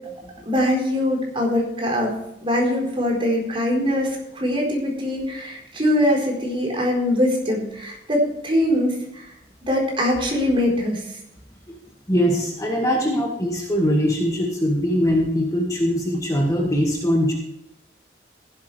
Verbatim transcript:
valued our ki- valued for their kindness, creativity, curiosity, and wisdom, the things that actually made us. Yes, and imagine how peaceful relationships would be when people choose each other based on